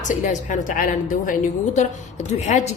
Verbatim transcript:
إلهي سبحانه وتعالى ندوها إن يقدر الدو حاج